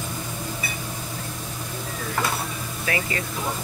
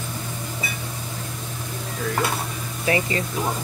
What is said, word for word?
There you go. Thank you.